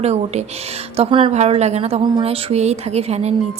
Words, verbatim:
করে ওঠে, তখন আর ভালো লাগে না, তখন মনে হয় শুয়েই থাকি ফ্যানের নিচে।